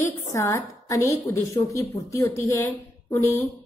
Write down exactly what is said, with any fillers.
एक साथ अनेक उद्देश्यों की पूर्ति होती है, उन्हें